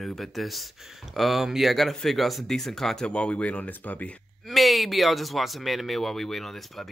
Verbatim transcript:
noob at this. Um, yeah, I gotta figure out some decent content while we wait on this puppy. Maybe I'll just watch some anime while we wait on this puppy.